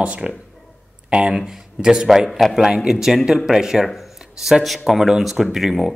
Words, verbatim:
nostril, and just by applying a gentle pressure, such comedones could be removed.